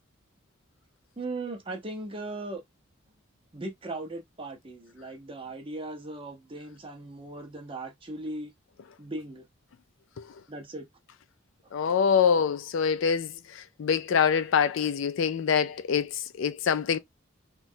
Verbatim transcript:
Hmm, I think uh, big crowded parties, like the ideas of them and more than the actually being. That's it. Oh, so it is big crowded parties. You think that it's it's something.